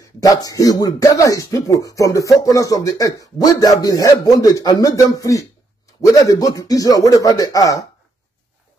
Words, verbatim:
that he will gather his people from the four corners of the earth, where they have been held bondage, and make them free. Whether they go to Israel or wherever they are,